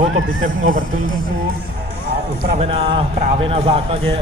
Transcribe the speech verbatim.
Tohoto bitev bylo vrtulníku upravená právě na základě